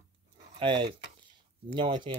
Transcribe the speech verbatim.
I had no idea.